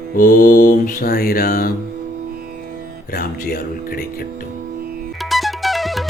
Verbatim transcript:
ஓம் சாய்ராம். ராம்ஜி அருள் கிடைக்கட்டும்.